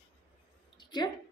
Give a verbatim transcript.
ठीक है।